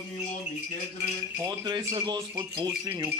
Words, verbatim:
milom i kedre. Potresa Gospod pustinju